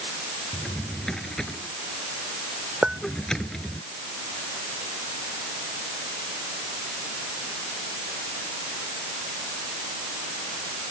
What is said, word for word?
(no speech)